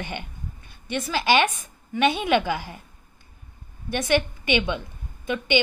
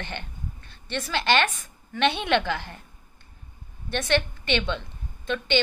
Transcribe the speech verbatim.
है जिसमें एस नहीं लगा है, जैसे टेबल, तो टेबल